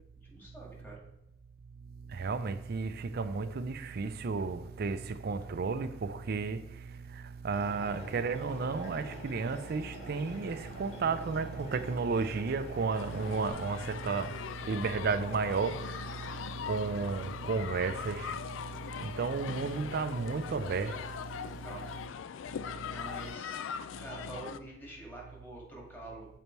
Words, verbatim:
A gente não sabe, cara. Realmente fica muito difícil ter esse controle, porque, ah, querendo ou não, as crianças têm esse contato, né, com tecnologia, com a, uma, uma certa liberdade maior, com conversas. Então o mundo está muito aberto. Cara, falando nele, deixa eu ir lá que eu vou trocá-lo